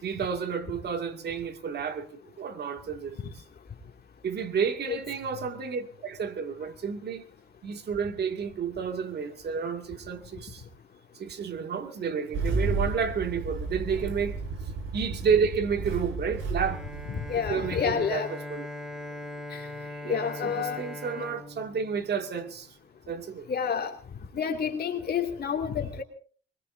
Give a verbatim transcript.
three thousand or two thousand saying it's for lab equipment. What nonsense is this? If we break anything or something, it's acceptable. But simply each student taking two thousand means around six hundred, six, sixty students. How much they making? They made one lakh twenty four. Then they can make each day they can make a room, right? Lab. If Yeah, you're making yeah, that much lab. money. Yeah, So these uh, things are not something which are sens- sensible. yeah. They are getting if now the trend